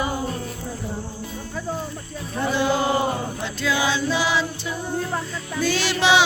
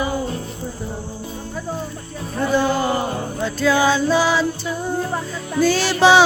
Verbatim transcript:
Halo, Madiana, ni bang